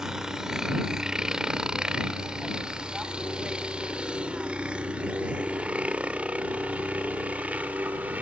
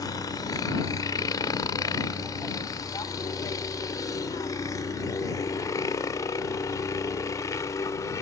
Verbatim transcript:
(no speech)